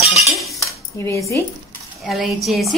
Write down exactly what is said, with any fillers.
ఇవేసి అలా ఇచ్చేసి